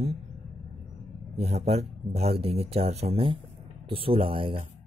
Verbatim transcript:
यहाँ पर भाग देंगे चार सौ में तो सोलह आएगा।